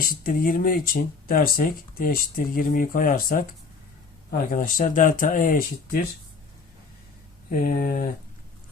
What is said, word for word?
eşittir yirmi için dersek, d eşittir yirmiyi koyarsak arkadaşlar delta E eşittir Ee,